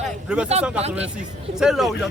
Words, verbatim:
Le verset cent quatre-vingt-six. C'est là où il a